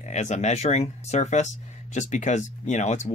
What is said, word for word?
as a measuring surface, just because, you know, it's